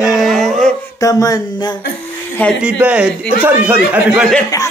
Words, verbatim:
Tamannaah happy birthday sorry sorry happy birthday